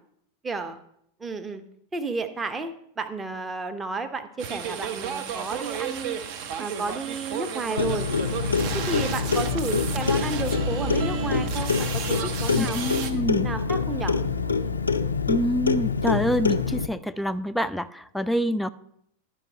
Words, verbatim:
Kiểu ừm, ừm. Thế thì hiện tại ấy, bạn, ờ, nói bạn chia sẻ là bạn, ờ, có đi ăn ờ, có đi nước ngoài rồi. Thế thì bạn có thử những cái món ăn đường phố ở bên nước ngoài không? Bạn có thấy thích món nào Ừm. nào khác không nhỉ? Ừm, trời ơi, mình chia sẻ thật lòng với bạn là ở đây nó